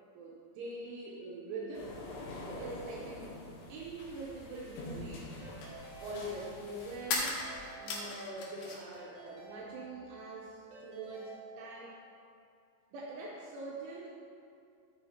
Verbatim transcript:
daily rhythm. It's like an invisible routine. All the programs, uh, they are uh, nudging us towards that, that that certain